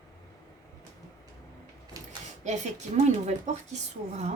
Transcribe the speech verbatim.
Il y a effectivement une nouvelle porte qui s'ouvre. Hein.